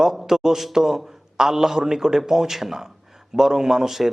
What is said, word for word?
রক্ত গোস্ত আল্লাহর নিকটে পৌঁছে না, বরং মানুষের